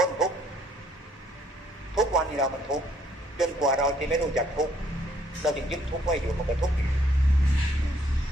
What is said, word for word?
พ้นทุกข์ทุกวันนี้เรามันทุกข์จนกว่าเราจะไม่รู้จักทุกข์เราจึงยึดทุกข์ไว้อยู่มันก็ทุกข์